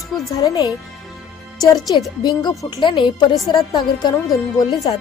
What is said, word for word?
झाल्याने चर्चेत बिंग फुटल्याने परिसरात नागरिकांमधून बोलले जात